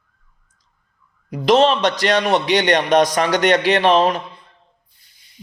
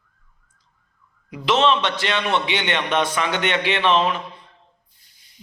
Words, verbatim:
ਦੋਵਾਂ ਬੱਚਿਆਂ ਨੂੰ ਅੱਗੇ ਲਿਆਂਦਾ, ਸੰਗ ਦੇ ਅੱਗੇ ਨਾ ਆਉਣ।